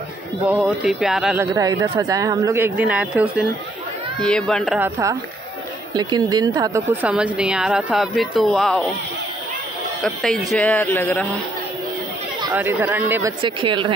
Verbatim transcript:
बहुत ही प्यारा लग रहा है इधर सजाए। हम लोग एक दिन आए थे, उस दिन ये बन रहा था, लेकिन दिन था तो कुछ समझ नहीं आ रहा था। अभी तो वाओ कतई जहर लग रहा। और इधर अंडे बच्चे खेल रहे हैं।